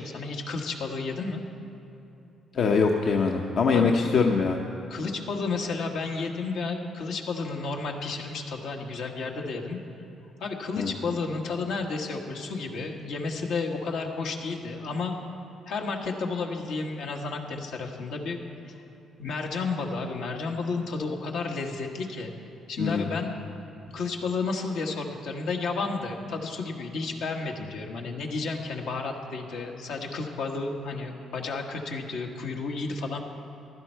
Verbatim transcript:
Sana hiç kılıç balığı yedin mi? Ee, yok yemedim. Ama yemek istiyorum ya. Kılıç balığı mesela ben yedim ve kılıç balığının normal pişirilmiş tadı hani güzel bir yerde de yedim. Abi Hı. kılıç balığının tadı neredeyse yok. Böyle su gibi. Yemesi de o kadar hoş değildi. Ama her markette bulabildiğim en azından Akdeniz tarafında bir mercan balığı abi. Mercan balığın tadı o kadar lezzetli ki. Şimdi abi ben Hmm. kılıç balığı nasıl diye sorduklarında yavandı. Tadı su gibiydi. Hiç beğenmedim diyorum. Hani ne diyeceğim ki hani baharatlıydı. Sadece kılıç balığı hani bacağı kötüydü. Kuyruğu iyiydi falan.